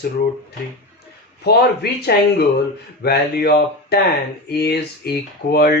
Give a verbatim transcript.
root three. For which angle value of tan is equal